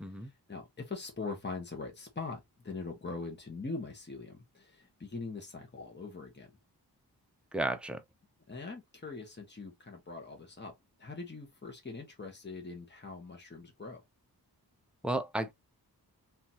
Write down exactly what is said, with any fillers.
Mm-hmm. Now, if a spore finds the right spot, then it'll grow into new mycelium, beginning the cycle all over again. Gotcha. And I'm curious, since you kind of brought all this up, how did you first get interested in how mushrooms grow? Well, I